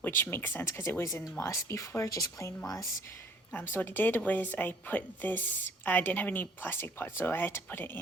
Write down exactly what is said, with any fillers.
which makes sense because it was in moss before, just plain moss. Um, so what I did was I put this, I didn't have any plastic pot, so I had to put it in